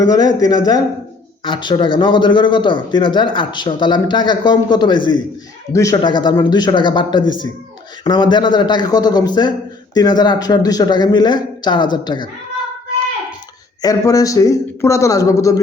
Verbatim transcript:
করে তিন হাজার আটশো টাকা, নগদের করে কত তিন হাজার আটশো। তাহলে আমি টাকা কম কত পাইছি দুইশো টাকা, তার মানে দুইশো টাকা বাট্টা দিচ্ছি। মানে আমার দেড় হাজার টাকা কত কমছে তিন হাজার আটশো আর দুইশো টাকা মিলে চার হাজার টাকা। এরপরে আসি পুরাতন আসবাবপত্র